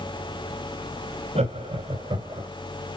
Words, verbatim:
(no speech)